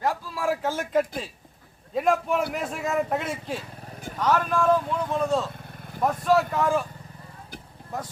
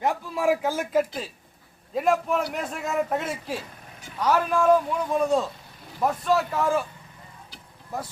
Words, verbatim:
வேப்ப மரம் கல்லு கட்டி என்ன போல மேசைக்கார தகடிக்கு ஆறு நாளோ மூணு பொழுதோ பஸ்ஸோ காரோ